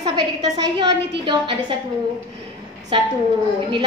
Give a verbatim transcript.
Sampai kita sayur ni Tidong ada satu satu inilah